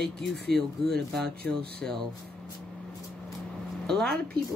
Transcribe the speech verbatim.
Make you feel good about yourself. A lot of people